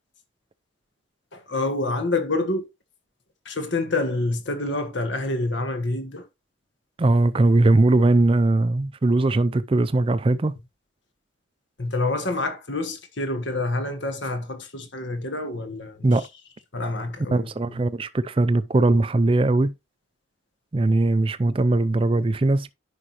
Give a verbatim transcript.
اه، وعندك برضو، شفت انت الاستاد اللي هو بتاع الاهلي اللي اتعمل جديد ده؟ اه، كانوا بيلموا له باين آه، فلوس عشان تكتب اسمك على الحيطة. انت لو مثلا معاك فلوس كتير وكده، هل انت مثلا هتحط فلوس في حاجه زي كده ولا لا. مش فارقه معاك لا، قوي؟ بصراحة أنا مش بيك فان للكرة المحلية قوي. يعني مش مهتم للدرجة دي. في ناس